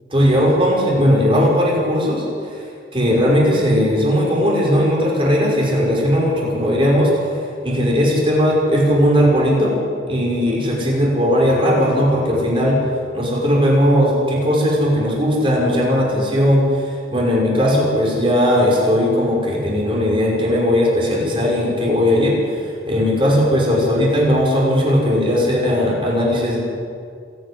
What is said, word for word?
Entonces, llevamos, vamos, eh, bueno, llevamos varios cursos que realmente se, son muy comunes, ¿no? En otras carreras y se relacionan mucho. Como diríamos, ingeniería de sistemas es como un arbolito y se extiende por varias ramas, ¿no? Porque al final nosotros vemos qué cosa es lo que nos gusta, nos llama la atención. Bueno, en mi caso, pues ya estoy como que teniendo una idea en qué me voy a especializar y en qué voy a ir. En mi caso, pues hasta ahorita me gusta mucho lo que vendría a ser eh, análisis